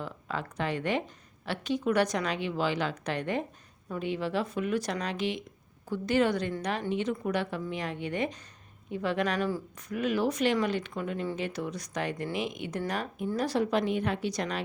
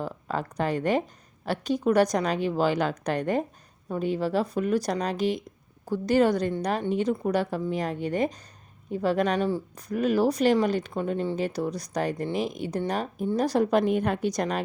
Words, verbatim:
ಆಗ್ತಾ ಇದೆ. ಅಕ್ಕಿ ಕೂಡ ಚೆನ್ನಾಗಿ ಬಾಯ್ಲ್ ಆಗ್ತಾ ಇದೆ ನೋಡಿ. ಇವಾಗ ಫುಲ್ಲು ಚೆನ್ನಾಗಿ ಕುದ್ದಿರೋದ್ರಿಂದ ನೀರು ಕೂಡ ಕಮ್ಮಿ ಆಗಿದೆ. ಇವಾಗ ನಾನು ಫುಲ್ ಲೋ ಫ್ಲೇಮಲ್ಲಿ ಇಟ್ಕೊಂಡು ನಿಮಗೆ ತೋರಿಸ್ತಾ ಇದ್ದೀನಿ. ಇದನ್ನು ಇನ್ನೂ ಸ್ವಲ್ಪ ನೀರು ಹಾಕಿ ಚೆನ್ನಾಗಿ